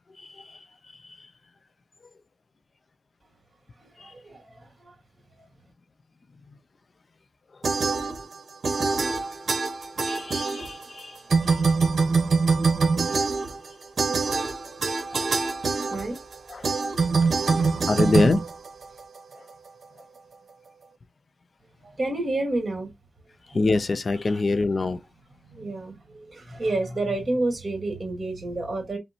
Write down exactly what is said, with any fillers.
Are you there? Can you hear me now? Yes, yes, I can hear you now. Yeah. Yes, the writing was really engaging. The author